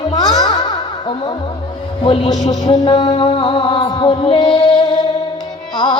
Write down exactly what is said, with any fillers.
মা বলি সুখ না হলে